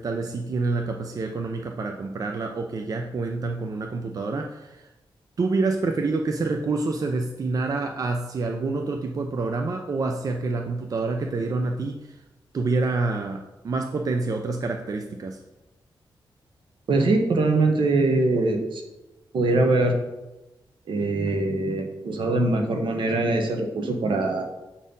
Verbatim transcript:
tal vez sí tienen la capacidad económica para comprarla o que ya cuentan con una computadora, ¿tú hubieras preferido que ese recurso se destinara hacia algún otro tipo de programa o hacia que la computadora que te dieron a ti tuviera más potencia, otras características? Pues sí, probablemente pudiera haber eh, usado de mejor manera ese recurso para